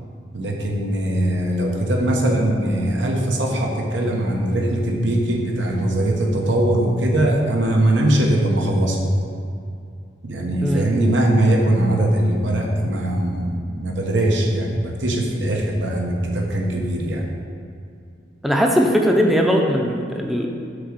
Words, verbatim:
لكن آه، لو كتاب مثلا آه، ألف صفحة بتتكلم عن رحلة البيكنج بتاع نظرية التطور وكده، أنا ما نمشي غير لما أخلصه. يعني امم فاهمني، مهما يكن عدد الورق ما ما بدراش، يعني بكتشف في الآخر بقى إن الكتاب كان كبير يعني. انا حاسس الفكره دي ان هي غلط من ال...